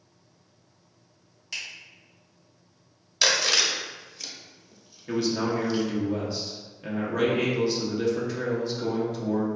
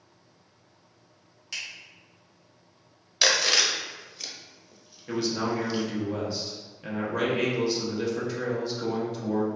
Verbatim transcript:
It was now nearly due west, and at right angles to the different trails going toward